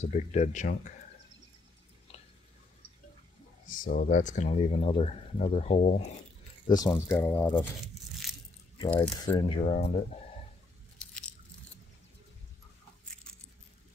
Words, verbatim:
It's a big dead chunk. So that's going to leave another another hole. This one's got a lot of dried fringe around it.